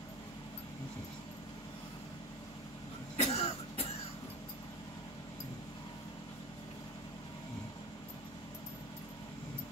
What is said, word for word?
(no speech)